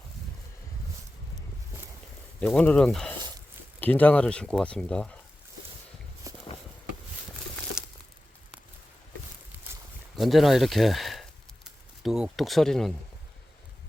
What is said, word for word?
네, 오늘은 긴 장화를 신고 왔습니다. 언제나 이렇게 뚝뚝 소리는